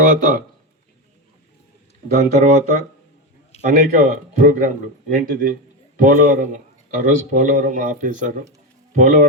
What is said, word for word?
తర్వాత దాని తర్వాత అనేక ప్రోగ్రాంలు ఏంటిది పోలవరం, ఆ రోజు పోలవరం ఆపేశారు. పోలవరం